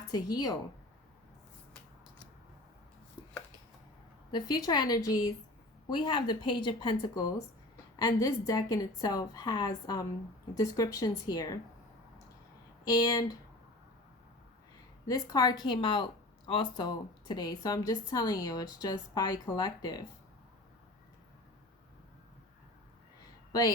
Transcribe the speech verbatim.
to heal. The future energies, we have the Page of Pentacles, and this deck in itself has um, descriptions here. And this card came out also today, so I'm just telling you, it's just by collective. But